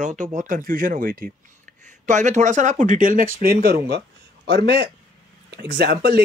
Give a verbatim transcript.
रहा हूँ तो बहुत कन्फ्यूजन हो गई थी। तो आज मैं थोड़ा सा ना आपको डिटेल में एक्सप्लेन करूँगा और मैं एग्जाम्पल